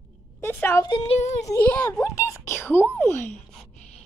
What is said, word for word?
This solved the news. Yeah, look at this cool one.